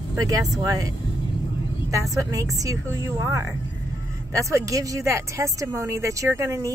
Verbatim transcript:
But guess what? That's what makes you who you are. That's what gives you that testimony that you're going to need